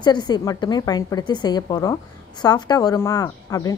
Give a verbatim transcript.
பச்சரிசி மட்டுமே பயன்படுத்தி செய்ய போகிறோம். சாஃப்டாக வருமா அப்படின்னு